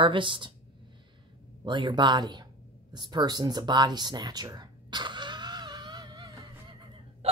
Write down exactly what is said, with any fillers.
harvest? Well, your body. This person's a body snatcher.